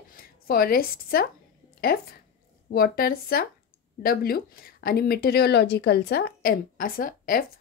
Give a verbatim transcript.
फॉरेस्टचा F, वॉटरचा W आणि मेटेरिओलॉजिकलचा M, असं F